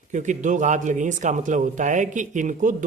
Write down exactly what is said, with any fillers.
क्योंकि दो घात लगी, इसका मतलब होता है कि इनको